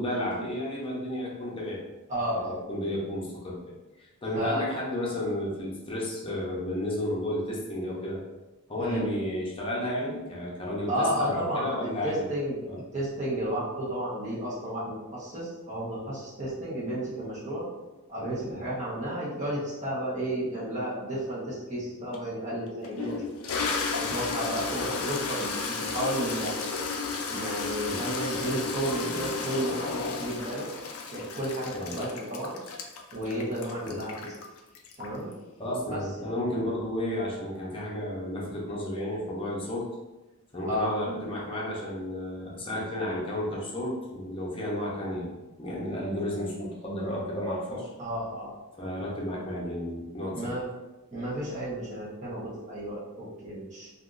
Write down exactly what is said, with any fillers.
بالعب إيه يعني يبقى الدنيا هتكون تمام. اه هتكون الدنيا هتكون مستقرة يعني. طب أنت عندك حد مثلا في الستريس آه، بالنسبة لموضوع التستنج أو كده، هو اللي امم بيشتغلها يعني ك- كراجل اه اه تيستر أو كده، طبعا ولا عادي؟ التستنج اه. التستنج لوحده طبعا ليه اصلا واحد متخصص، هو متخصص تيستنج بيمسك المشروع او بيمسك الحاجات اللي عملناها يقعد يتستها بقى ايه، يعمل لها different test cases بقى ويقعد يقلب فيها يمين وشمال يظبطها بقى كل حاجه. بص هو بي- بيحاول يعني يعمل برين ستورم كده لكل حاجه ممكن تيجي في باله، يعني كل حاجه تبقى سايكل طبعا، ويبدا ان هو يعمل لها تيست. تمام. خلاص تمام. بس أنا ممكن برضو إيه، عشان كان في حاجة لفتت نظري يعني في موضوع الصوت، فممكن أقعد اه أرتب معاك ميعاد عشان آه، أسألك تاني عن الكاونتر صوت، ولو في أنواع تانية يعني الألجوريزمز متقدمة أو كده معرفهاش، اه اه فرتب معاك ميعاد يعني نقعد سوا. ما ما فيش اي مشاكل، انا كده موجود في اي وقت. اوكي ماشي.